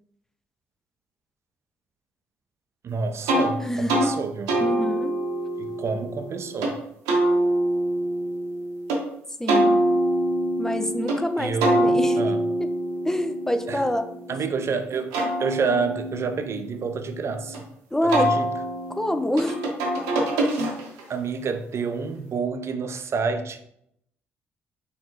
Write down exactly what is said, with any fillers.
Nossa, compensou, viu? Uhum. E como compensou? Sim, mas nunca mais Eu, também. ah, Pode falar. amigo, eu já, eu, eu já, eu já peguei de volta de graça. Uai, Acredita? como? Amiga, deu um bug no site.